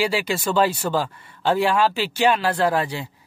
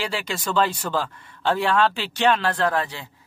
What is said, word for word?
ये देखे सुबह ही सुबह। अब यहाँ पे क्या नजर आ जाए।